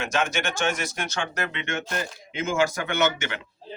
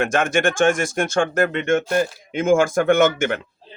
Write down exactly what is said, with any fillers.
যার যেটা choice screenshot দিয়ে ভিডিওতে ইমো হোয়াটসঅ্যাপে লক দিবেন।